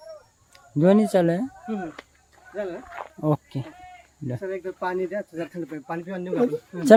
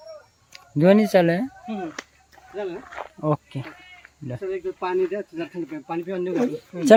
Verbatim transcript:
दोन्ही चालू आहे झालं ना ओके. सर एक पाणी द्या तुझा थंड पाणी पिऊन देऊ.